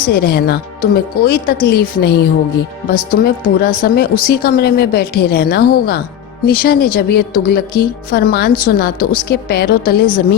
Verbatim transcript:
से रहना, तुम्हें कोई तकलीफ नहीं होगी, बस तुम्हें पूरा समय उसी कमरे में बैठे रहना होगा। निशा ने जब ये तुगलकी फरमान सुना तो उसके पैरों तले जमीन